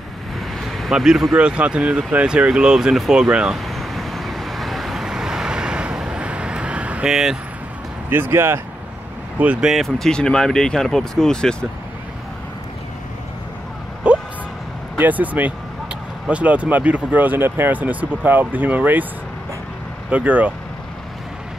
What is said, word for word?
My beautiful girls continent of the planetary globes in the foreground. And this guy who was banned from teaching the Miami-Dade County Public School System. Oops. Yes, it's me. Much love to my beautiful girls and their parents and the superpower of the human race, the girl.